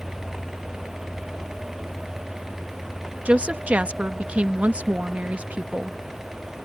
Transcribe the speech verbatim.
Joseph Jasper became once more Mary's pupil.